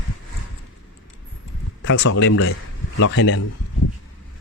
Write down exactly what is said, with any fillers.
ทั้งสองเล่มเลยล็อกให้แน่น